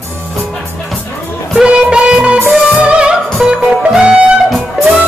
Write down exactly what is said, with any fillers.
(no speech)